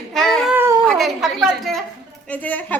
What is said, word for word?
হ্যাঁ, happy birthday. এই যে